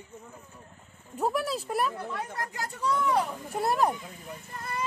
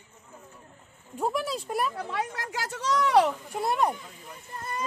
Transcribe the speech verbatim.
ঢুকবে না স্কুলে? চলে যাবেন?